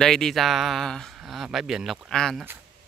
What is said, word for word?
Đây đi ra bãi biển Lộc An á,